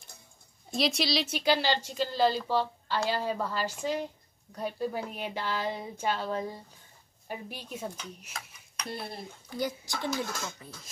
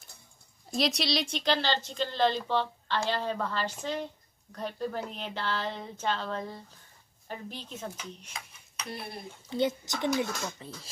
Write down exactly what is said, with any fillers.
ये chilli chicken और chicken lollipop आया है बाहर से। घर पे बनी है दाल चावल अरबी की सब्जी। ये चिकन लॉलीपॉप है।